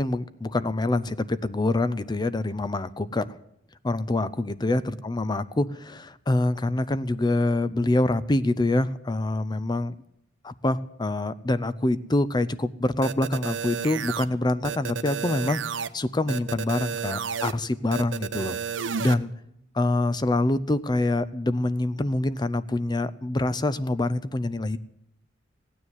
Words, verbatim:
bukan omelan sih, tapi teguran gitu ya dari mama aku, Kak. Orang tua aku gitu ya, terutama mama aku, eee, karena kan juga beliau rapi gitu ya, eee, memang apa, eee, dan aku itu kayak cukup bertolak belakang, aku itu bukannya berantakan, tapi aku memang suka menyimpan barang, Kak, arsip barang gitu loh. Dan, eee, selalu tuh kayak demen nyimpen mungkin karena punya berasa semua barang itu punya nilai